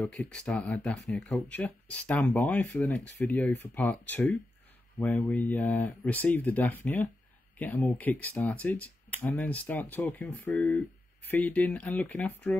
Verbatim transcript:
Kickstarter Daphnia Culture. Stand by for the next video for part two, where we uh, receive the Daphnia, get them all kickstarted, and then start talking through feeding and looking after them.